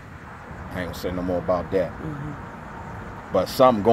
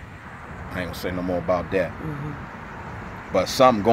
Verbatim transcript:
I ain't gonna say no more about that. Mm-hmm. But something going